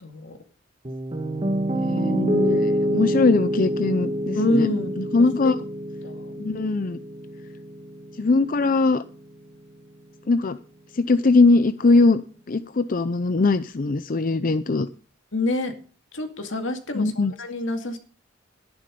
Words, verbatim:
そう。へえ、面白いでも経験ですね。うん、なかなか、う面白かった。ん、自分からなんか積極的に行くよう、行くことはあんまないですもんね、そういうイベント。ね、ちょっと探してもそんうんうん。なになさ